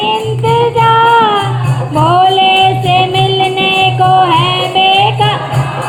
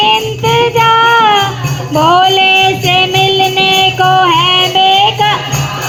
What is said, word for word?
इंतजार, भोले से मिलने को है बेकरार।